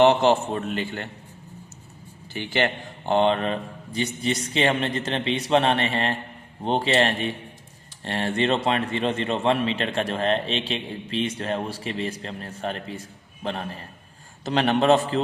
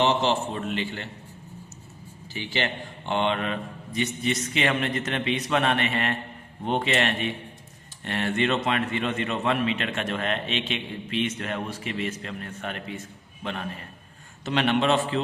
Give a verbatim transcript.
Block of would लिख लें, ठीक है। और जिस जिसके हमने जितने पीस बनाने हैं वो क्या है जी, zero point zero zero one metre का जो है एक एक पीस जो है उसके बेस पे हमने सारे पीस बनाने हैं। तो मैं नंबर ऑफ़ क्यूब